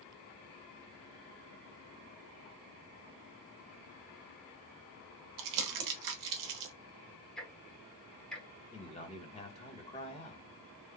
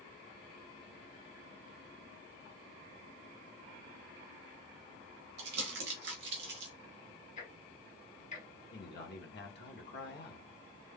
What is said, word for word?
You don't even have time to cry out.